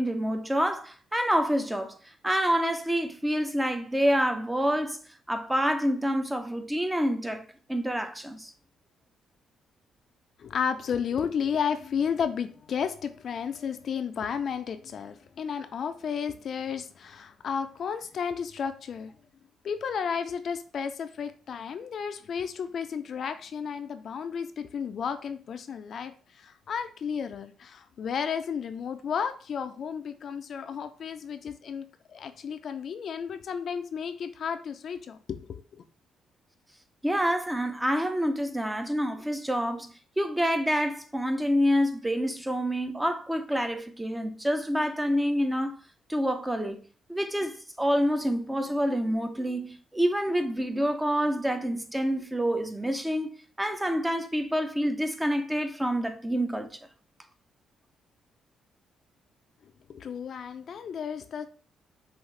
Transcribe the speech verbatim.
remote jobs, and office jobs. And honestly, it feels like they are worlds apart in terms of routine and inter- interactions. Absolutely, I feel the biggest difference is the environment itself. In an office, there's a constant structure. People arrive at a specific time, there's face to face interaction, and the boundaries between work and personal life are clearer. Whereas in remote work, your home becomes your office, which is in- actually convenient but sometimes make it hard to switch off. Yes, and I have noticed that in office jobs, you get that spontaneous brainstorming or quick clarification just by turning in a to a colleague, which is almost impossible remotely. Even with video calls, that instant flow is missing, and sometimes people feel disconnected from the team culture. True, and then there's the